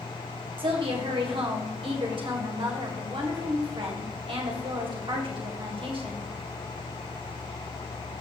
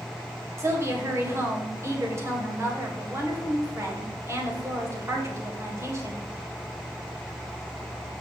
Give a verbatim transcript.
Sylvia hurried home, eager to tell her mother of a wonderful new friend and of Flora's departure to the plantation.